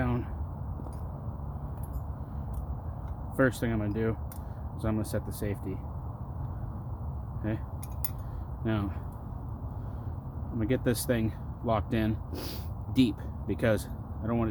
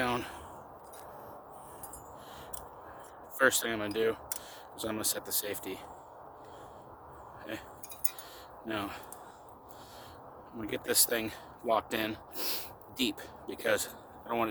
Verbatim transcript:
down. First thing I'm going to do is I'm going to set the safety. Okay. Now, I'm going to get this thing locked in deep because I don't want to